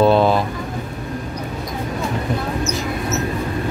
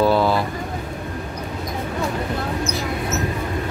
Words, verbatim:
Oh.